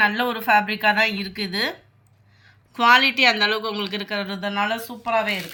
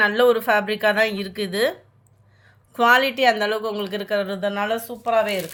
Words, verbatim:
நல்ல ஒரு ஃபேப்ரிக்காக தான் இருக்குது. குவாலிட்டி அந்த அளவுக்கு உங்களுக்கு இருக்கிறதுனால சூப்பராகவே இருக்குது.